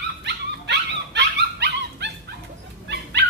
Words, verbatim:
(no speech)